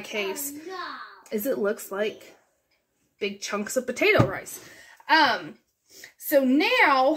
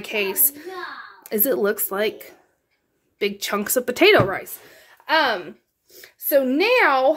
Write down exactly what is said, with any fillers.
case is it looks like big chunks of potato rice. Um, so now